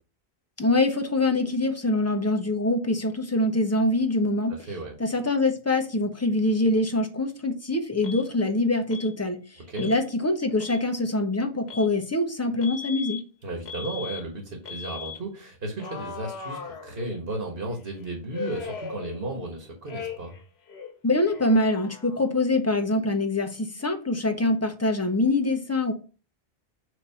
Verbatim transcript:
Ouais, il faut trouver un équilibre selon l'ambiance du groupe et surtout selon tes envies du Tout moment. à fait, ouais. Tu as certains espaces qui vont privilégier l'échange constructif et d'autres la liberté totale. Mais OK. là, ce qui compte, c'est que chacun se sente bien pour progresser ou simplement s'amuser. Ouais, évidemment, ouais, le but, c'est le plaisir avant tout. Est-ce que tu as des astuces pour créer une bonne ambiance dès le début, heu, surtout quand les membres ne se connaissent pas? Mais il y en a pas mal, hein. Tu peux proposer par exemple un exercice simple où chacun partage un mini dessin